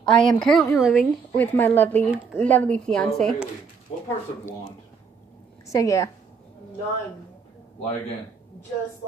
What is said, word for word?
I am currently living with my lovely, lovely fiance. So, Haley, what parts are blonde? So yeah. None. Lie again. Just like